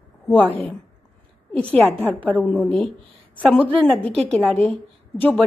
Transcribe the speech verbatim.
हुआ है। इसी आधार पर उन्होंने समुद्र नदी के किनारे जो